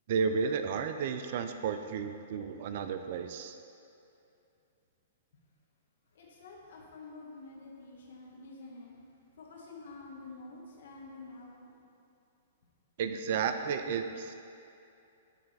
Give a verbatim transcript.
They really are. They transport you to another place. It's like a form of meditation, isn't it? Focusing on the notes and the melody. Exactly. It's